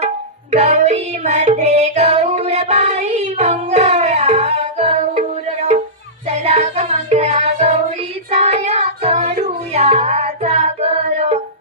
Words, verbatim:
गौरी मध्ये गौरबाई मंगळा गौर चला ग मंगळा गौरी छाया करूया जागर